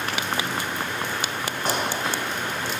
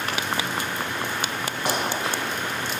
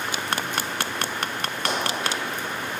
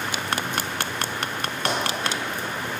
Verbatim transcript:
(no speech)